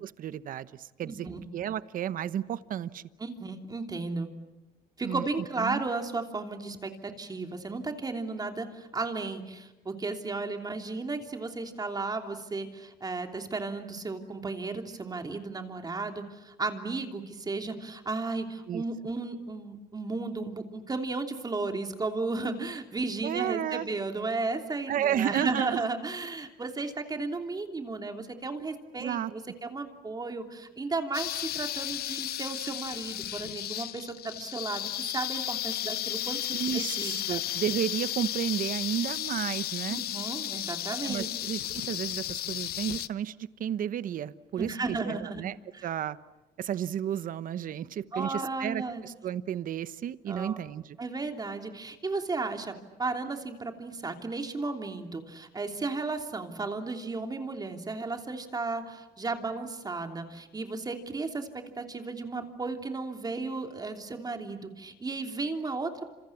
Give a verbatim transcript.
suas prioridades, quer dizer que o que Uhum. ela quer é mais importante. Uhum, entendo. Ficou Hum, bem então claro a sua forma de expectativa, você não está querendo nada além, porque, assim, olha, imagina que se você está lá, você, eh, está esperando do seu companheiro, do seu marido, namorado, amigo que seja, ai, um Isso. um um um mundo, um bu um caminhão de flores como Virgínia É. recebeu, não é essa a É. ideia. Você está querendo o mínimo, né, você quer um respeito, você Exato. quer um apoio, ainda mais se tratando de ser o seu marido, por exemplo, uma pessoa que está do seu lado, que sabe a importância daquilo, o quanto você precisa. Isso, deveria compreender ainda mais, né. Uhum, Mas exatamente. muitas vezes essas coisas vêm justamente de quem deveria, por isso que gera, né, essa essa desilusão na gente, porque a gente espera que a Ai. pessoa entendesse e não Oh, entende. é verdade. E você acha, parando, assim, pra pensar, que neste momento, eh, se a relação, falando de homem e mulher, se a relação está já balançada e você cria essa expectativa de um apoio que não veio, eh, do seu marido, e aí vem uma outra